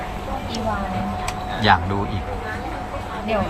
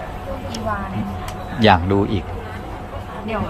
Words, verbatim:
อีวานอยากดูอีกเดี๋ยว